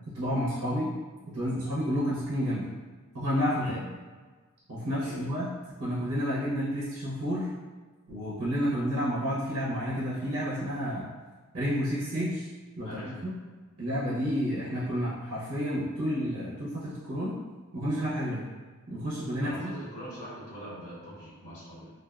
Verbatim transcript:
كنت باقعد مع صحابي، كنت بانزل صحابي كلّهم كانوا ساكنين جنبي، فكنا بنلعب إمم. فيفا، وفي نفس إمم. الوقت كنا كلّنا بقى جِبنا الPlayStation 4 وكلّنا كنا بنلعب مع بعض في لعبة معيّنة كده، في لعبة اسمها Rainbow Six Siege لو عارفها، عارفها. اللعبة دي إحنا كنا حرفيًا طول ال طول فترة الكورونا ما كناش بنلعب حاجة غيرها، بنخش كلّنا أنا فترة الكورونا بصراحة كنت بالعب PUBG مع أصحابي.